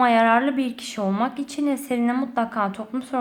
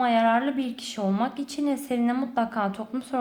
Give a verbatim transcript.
yararlı bir kişi olmak için eserine mutlaka toplum